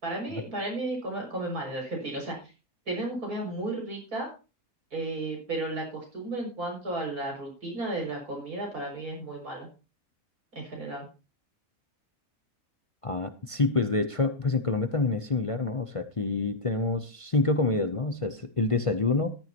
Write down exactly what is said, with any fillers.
Para mí, para mí come, come mal el argentino. O sea, tenemos comida muy rica, eh, pero la costumbre en cuanto a la rutina de la comida para mí es muy mala, en general. Ah, sí, pues de hecho, pues en Colombia también es similar, ¿no? O sea, aquí tenemos cinco comidas, ¿no? O sea, es el desayuno.